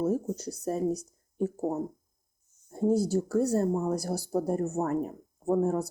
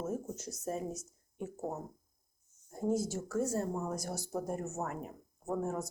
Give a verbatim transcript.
велику чисельність ікон. Гніздюки займались господарюванням. Вони розвивали